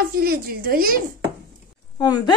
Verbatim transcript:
Un filet d'huile d'olive. On